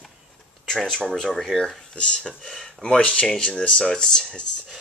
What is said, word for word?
transformers over here. This I'm always changing this, so it's it's